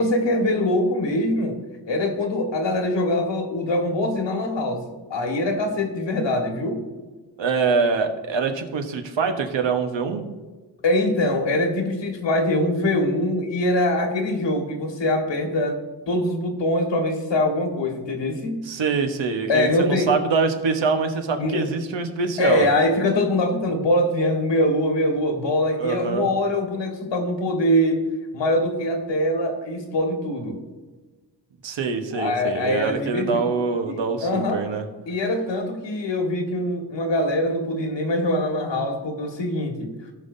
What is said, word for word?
você quer ver louco mesmo, era quando a galera jogava o Dragon Ball Z na Lan House. Aí era cacete de verdade, viu? É, era tipo um Street Fighter, que era um v um? É, então, era tipo Street Fighter um v um e era aquele jogo que você aperta todos os botões pra ver se sai alguma coisa, entendeu? Sei, sei. É, você não tem... sabe dar o especial, mas você sabe que existe um especial. É, aí fica todo mundo apertando bola, triângulo, meia lua, meia lua, bola, uhum. E uma hora o boneco solta algum poder maior do que a tela e explode tudo. Sei, sei, aí, sei. Aí era que ele dá o, dá o super, uhum. Né? E era tanto que eu vi que uma galera não podia nem mais jogar na Lan House, porque é o seguinte...